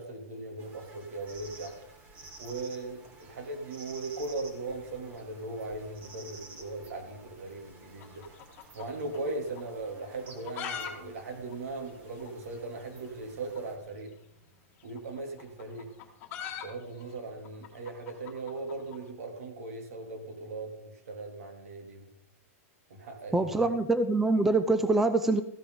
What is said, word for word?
داخل الدنيا جنوب افريقيا ويرجع والحاجات دي، وكولر اللي هو مصمم على اللي هو عايزه، المدرب اللي هو العجيب الغريب الجديد ده، مع انه كويس انا بحبه يعني لحد ما راجل مسيطر. انا احب اللي يسيطر على الفريق ويبقى ماسك الفريق بغض النظر عن اي حاجه تانيه. هو برضه بيجيب ارقام كويسه وجاب بطولات واشتغل مع النادي ومحقق. هو بصراحه انا شايف ان هو مدرب كويس وكل حاجه، بس